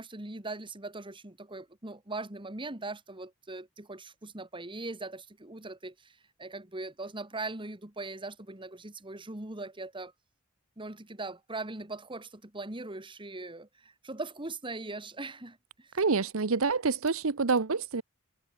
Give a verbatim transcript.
что еда для себя тоже очень такой, ну, важный момент, да, что вот э, ты хочешь вкусно поесть, да, то есть всё-таки утро ты э, как бы должна правильную еду поесть, да, чтобы не нагрузить свой желудок. И это довольно-таки, да, правильный подход, что ты планируешь и что-то вкусное ешь. Конечно, еда- это источник удовольствия.